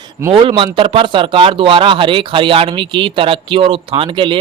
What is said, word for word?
मूल मंत्र पर सरकार द्वारा हर एक हरियाणवी की तरक्की और उत्थान के लिए